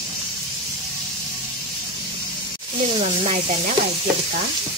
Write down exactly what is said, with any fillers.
ഇനി നന്നായിട്ട് തന്നെ വഴറ്റിയെടുക്കാം.